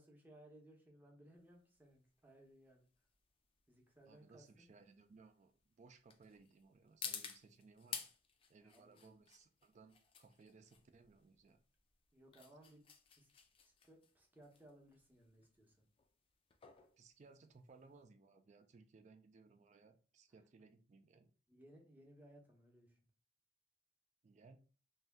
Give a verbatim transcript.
Nasıl bir şey hayal ediyorum şimdi ben bilemiyorum ki senin hayalini yani. Fizikselden Abi nasıl bir kastın. şey hayal ediyorum biliyor musun? Boş kafayla gideyim oraya. Mesela öyle bir seçeneğim var ya. Evim arabam ve sıfırdan kafayı resetleyemiyor muyuz ya? Yok ama bir psik- psikiyatri alabilirsin yanına istiyorsan. Psikiyatri toparlamaz gibi abi ya. Türkiye'den gidiyorum oraya. Psikiyatriyle gitmeyeyim yani. Yeni yeni bir hayat ama öyle düşün. Yer